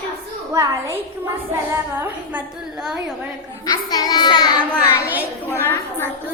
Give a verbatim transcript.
Waalaikumsalam warahmatullahi wabarakatuh. Assalamualaikum warahmatullahi wabarakatuh.